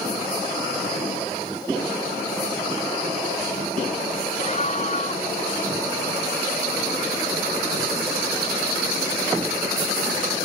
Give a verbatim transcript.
(no speech)